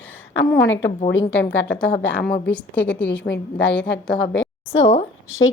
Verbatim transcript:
আম্মু অনেকটা boring time কাটাতে হবে, আম্মুর বিশ থেকে তিরিশ মিনিট দাঁড়িয়ে থাকতে হবে। সো সেই